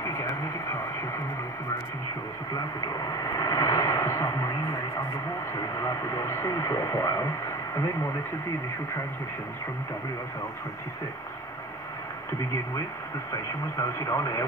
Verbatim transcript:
began their departure from the North American shores of Labrador. The submarine lay underwater in the Labrador Sea for a while, and they monitored the initial transmissions from W F L twenty-six. To begin with, the station was noted on air